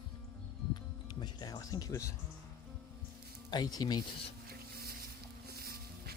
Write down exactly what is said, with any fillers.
measured out, I think it was eighty metres.